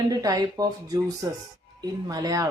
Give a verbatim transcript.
Different type of juices in Malayalam.